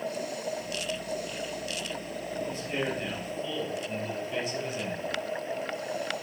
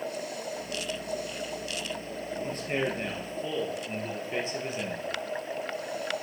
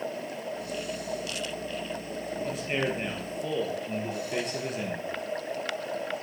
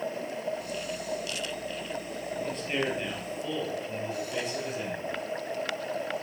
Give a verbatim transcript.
Looks scared now. Pull, and his face of his enemy.